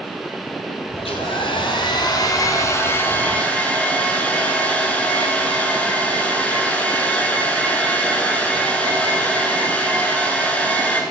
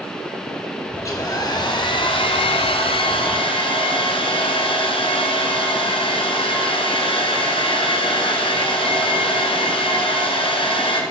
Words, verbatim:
(no speech)